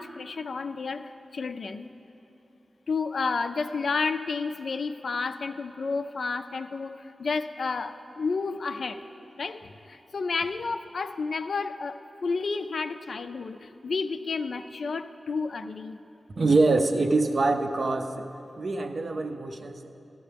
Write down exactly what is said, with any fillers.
pressure on their children to uh, just learn things very fast and to grow fast and to just uh, move ahead, right? So many of us never uh, fully had childhood. We became mature too early. Yes, it is why because we handle our emotions